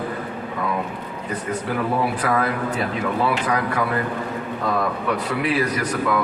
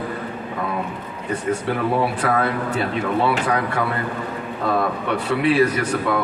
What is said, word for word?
Um, it's, it's been a long time, yeah. you know, long time coming. Uh, but for me, it's just about